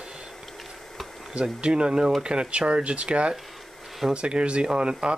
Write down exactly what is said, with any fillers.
because I do not know what kind of charge it's got. It looks like here's the on and off